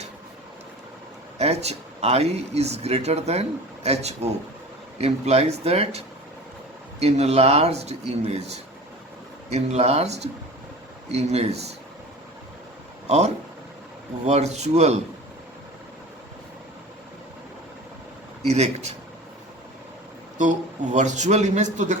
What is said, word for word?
H I is greater than H O implies that enlarged image, enlarged image or virtual erect। तो virtual image तो देखो